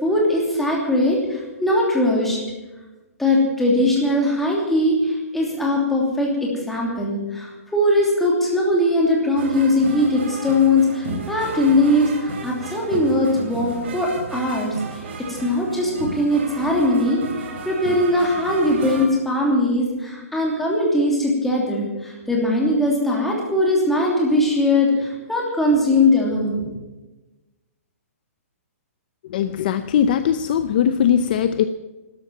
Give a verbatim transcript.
Food is sacred, not rushed. The traditional hangi is a perfect example. Food is cooked slowly underground using heated stones, wrapped in leaves, absorbing earth's warmth for hours. It's not just cooking, it's ceremony. Preparing a hangi brings families and communities together, reminding us that food is meant to be shared, not consumed alone. Exactly, that is so beautifully said. It